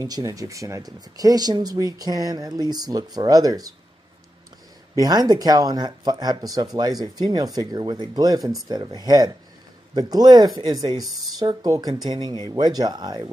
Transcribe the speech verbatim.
ancient Egyptian identifications, we can at least look for others. Behind the cow on Hatshepsut lies a female figure with a glyph instead of a head. The glyph is a circle containing a wedge eye,